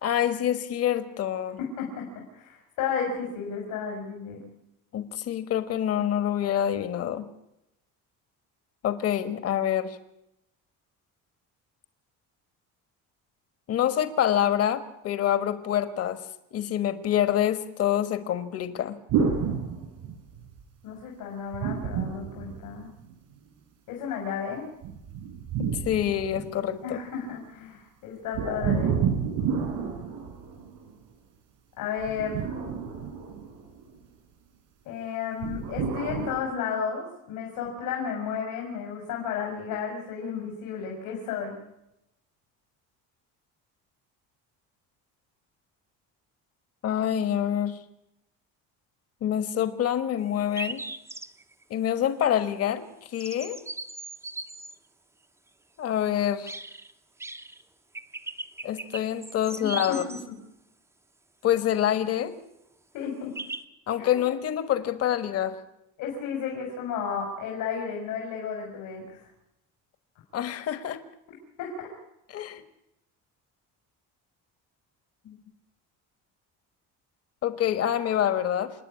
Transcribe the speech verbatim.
Ay, sí es cierto. Estaba difícil, estaba difícil. Sí, creo que no, no lo hubiera adivinado. Ok, a ver. No soy palabra, pero abro puertas. Y si me pierdes, todo se complica. No soy palabra, pero abro puerta. ¿Es una llave? Sí, es correcto. Está padre. A ver, em, estoy en todos lados, me soplan, me mueven, me usan para ligar y soy invisible. ¿Qué soy? Ay, a ver. Me soplan, me mueven y me usan para ligar. ¿Qué? A ver, estoy en todos lados. Pues el aire, Sí, aunque no entiendo por qué para ligar. es que dice que es como el aire, no el ego de tu ex. Ok, ah, me va, ¿verdad?